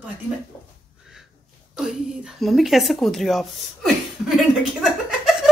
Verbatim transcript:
कहती मैं मम्मी कैसे कूद रही हो आप?